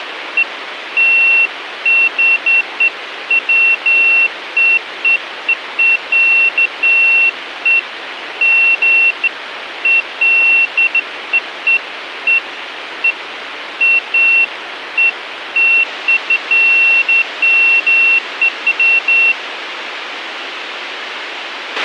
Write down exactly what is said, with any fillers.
(no speech)